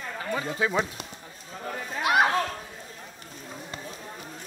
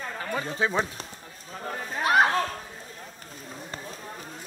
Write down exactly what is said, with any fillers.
Ya estoy muerto.